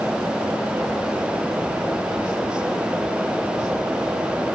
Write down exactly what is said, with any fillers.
(no speech)